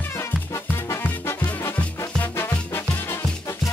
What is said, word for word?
(no speech)